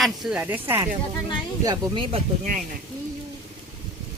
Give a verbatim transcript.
อันเสือได้สั่นเสือบ่มีบ่ตัวใหญ่น่ะ